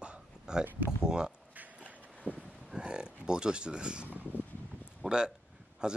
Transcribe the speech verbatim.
はい、ここが、えー、傍聴室です。これ